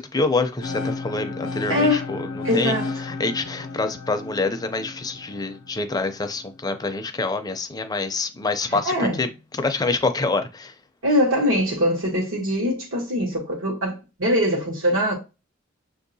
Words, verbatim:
biológico, de certa forma, anteriormente, é, tipo, não tem... A gente, pras, pras mulheres é mais difícil de, de entrar nesse assunto, né? Pra gente que é homem, assim, é mais, mais fácil, É, porque praticamente qualquer hora. exatamente. Quando você decidir, tipo assim, seu corpo, ah, beleza, funciona